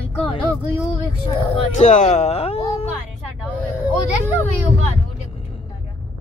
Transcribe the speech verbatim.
ਘਰ ਹੋ ਗਈ ਉਹ ਵੇਖ ਸਾਡਾ ਘਰ ਉਹ ਘਰ ਸਾਡਾ ਉਹ ਦੇਖ ਲਓ ਵੀ ਉਹ ਘਰ